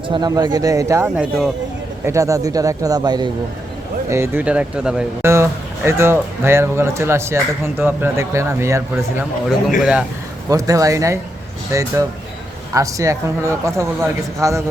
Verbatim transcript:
ছয় নাম্বার গেটে এটা নাই তো এটা দা দুইটার একটা দা বাইরে হইব, এই দুইটার একটা দা বাইরে। তো এই তো ভাইয়ার বকালে চলে আসছি। এতক্ষণ তো আপনারা দেখলেন আমি এয়ারপোর্টে ছিলাম, ওরকম করে করতে পারি নাই। তো এই তো আসছি, এখন হলো কথা বলবো আর কিছু খাওয়া দাওয়া